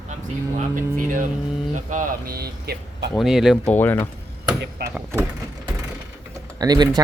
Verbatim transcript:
ทำสีหัวเป็นสีเดิมแล้วก็มีเก็บปักโอ้นี่เริ่มโป้แล้วเนาะเก็บปักผูกอันนี้เป็น